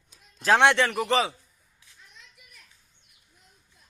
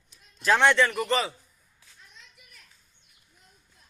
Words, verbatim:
জানাই দেন গুগল।